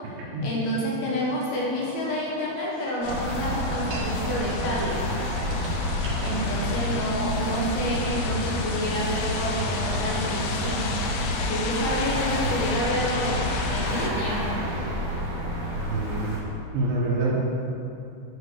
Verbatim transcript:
Entonces tenemos servicio de internet, pero no contamos con servicio de cable. Entonces no, no sé qué es lo que pudiera haber con la si yo sabía que pudiera haber algo en la mañana. No, la verdad.